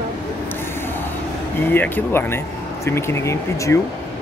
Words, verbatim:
E é aquilo lá, né? Filme que ninguém pediu,